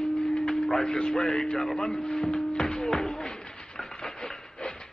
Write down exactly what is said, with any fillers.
Right this way, gentlemen.